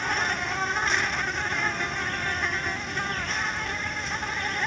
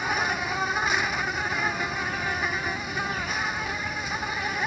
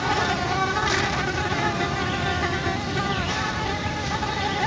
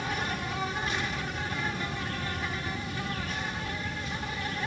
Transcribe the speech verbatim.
(no speech)